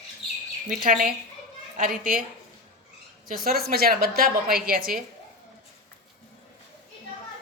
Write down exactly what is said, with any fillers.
મીઠાને આ રીતે જો સરસ મજાના બધા બફાઈ ગયા છે।